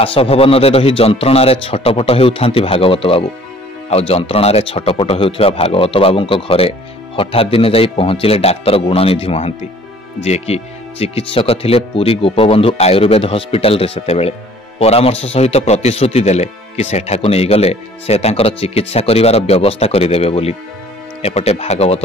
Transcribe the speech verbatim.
ବାସଭବନରେ ରହି ଯନ୍ତ୍ରଣାରେ ଛଟପଟ ହେଉଥାନ୍ତି ଭାଗବତ ବାବୁ। ଆଉ ଯନ୍ତ୍ରଣାରେ ଛଟପଟ ହେଉଥିବା ଭାଗବତ ବାବୁଙ୍କ ଘରେ ହଠାତ୍ ଦିନେ ଯାଇ ପହଞ୍ଚିଲେ ଡାକ୍ତର ଗୁଣନିଧି ମହାନ୍ତି, ଯିଏକି ଚିକିତ୍ସକ ଥିଲେ ପୁରୀ ଗୋପବନ୍ଧୁ ଆୟୁର୍ବେଦ ହସ୍ପିଟାଲରେ। ସେତେବେଳେ ପରାମର୍ଶ ସହିତ ପ୍ରତିଶ୍ରୁତି ଦେଲେ କି ସେଠାକୁ ନେଇଗଲେ ସେ ତାଙ୍କର ଚିକିତ୍ସା କରିବାର ବ୍ୟବସ୍ଥା କରିଦେବେ ବୋଲି। ଏପଟେ ଭାଗବତ